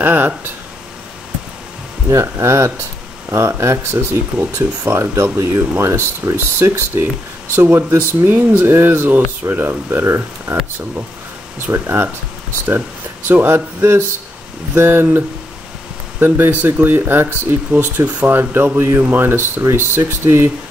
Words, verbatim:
at yeah at uh, x is equal to five w minus three sixty. So what this means is, let's write a better at symbol. Let's write at instead. So at this, then then basically x equals to five w minus three sixty,